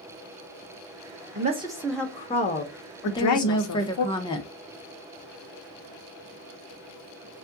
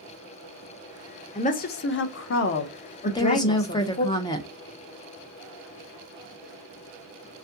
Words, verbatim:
I must have somehow crawled or dragged myself. There was no further comment.